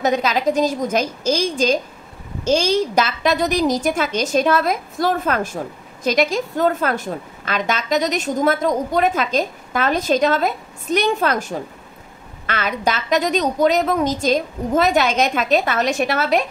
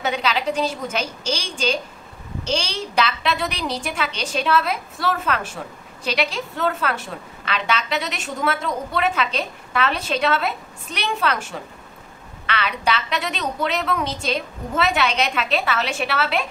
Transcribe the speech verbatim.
আপনাদেরকে আরেকটা জিনিস বুঝাই, এই যে এই দাগটা যদি নিচে থাকে সেটা হবে ফ্লোর ফাংশন, সেটা কি ফ্লোর ফাংশন। আর দাগটা যদি শুধুমাত্র উপরে থাকে তাহলে সেটা হবে স্লিং ফাংশন। আর দাগটা যদি উপরে এবং নিচে উভয় জায়গায় থাকে তাহলে সেটা হবে